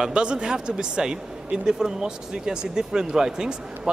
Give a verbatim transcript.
It doesn't have to be same. In different mosques you can see different writings, but